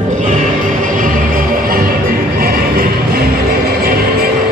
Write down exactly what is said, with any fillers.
(no speech)